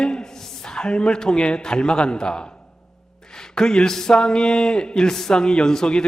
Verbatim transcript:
삶을 통해 닮아간다. 그 일상의 일상이 연속이